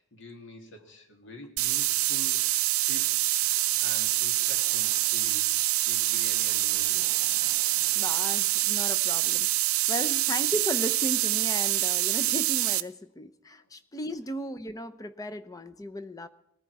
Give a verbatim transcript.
giving me such very useful tips and instructions to make biryani and noodles. Nah, not a problem. Well, thank you for listening to me and uh, you know taking my recipes. Please do you know prepare it once. You will love.